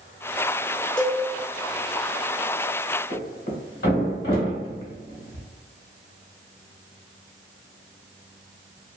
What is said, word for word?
(no speech)